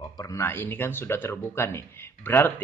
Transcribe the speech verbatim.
Oh, pernah, ini kan sudah terbuka nih. Berarti